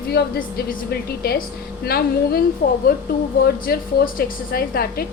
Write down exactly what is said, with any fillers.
View of this divisibility test. Now moving forward towards your first exercise, that is